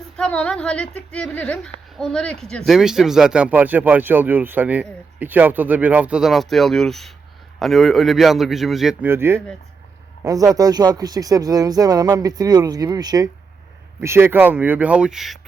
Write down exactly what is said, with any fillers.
tamamen hallettik diyebilirim. Onları ekeceğiz. Demiştim şimdi. Zaten parça parça alıyoruz. Hani evet. iki haftada bir, haftadan haftaya alıyoruz. Hani öyle bir anda gücümüz yetmiyor diye. Evet. Yani zaten şu an kışlık sebzelerimizi hemen hemen bitiriyoruz gibi bir şey. Bir şey kalmıyor. Bir havuç